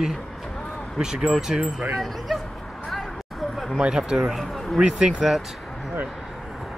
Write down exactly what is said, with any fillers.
we should go to. Right. We might have to rethink that. All right.